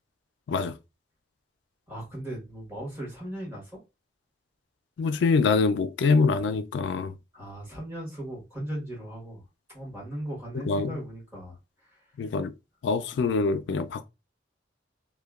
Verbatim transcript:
맞아. 아, 근데 뭐 마우스를 삼 년이나 써? 굳이 나는 뭐 게임을 안 하니까 아, 삼 년 쓰고 건전지로 하고. 어, 맞는 거 같네, 막 생각해 보니까. 그러니까 마우스를 그냥